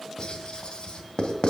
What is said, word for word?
(no speech)